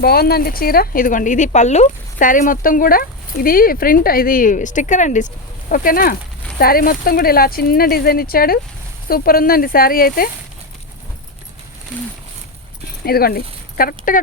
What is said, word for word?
బాగుందండి చీర. ఇదిగోండి, ఇది పళ్ళు. శారీ మొత్తం కూడా ఇది ప్రింట్, ఇది స్టిక్కర్ అండి, ఓకేనా. శారీ మొత్తం కూడా ఇలా చిన్న డిజైన్ ఇచ్చాడు. సూపర్ ఉందండి శారీ అయితే. ఇదిగోండి, కరెక్ట్గా